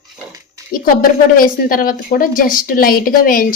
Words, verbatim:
ఈ కొబ్బరి పొడి వేసిన తర్వాత కూడా జస్ట్ లైట్గా వేయించాలి.